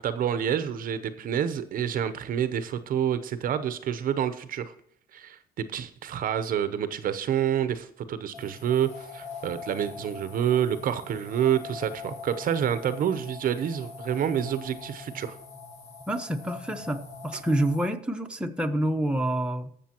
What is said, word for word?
tableau en liège où j'ai des punaises et j'ai imprimé des photos, et cetera, de ce que je veux dans le futur. Des petites phrases euh, de motivation, des photos de ce que je veux, euh, de la maison que je veux, le corps que je veux, tout ça, tu vois. Comme ça, j'ai un tableau où je visualise vraiment mes objectifs futurs. Ben, c'est parfait ça, parce que je voyais toujours ces tableaux, euh,